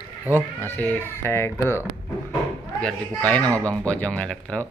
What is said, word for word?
Oh, masih segel. Biar dibukain sama Bang Pojong Elektro.